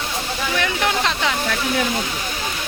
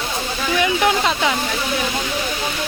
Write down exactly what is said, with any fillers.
Twelve tone Katan.